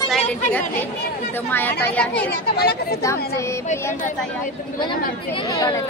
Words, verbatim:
Identity घातली. इथं माया ताई आहे, इथं आमचे प्रियंका ताई आहेत.